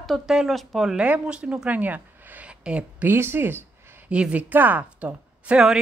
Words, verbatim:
το τέλος πολέμου στην Ουκρανία. Επίσης, ειδικά αυτό θεωρεί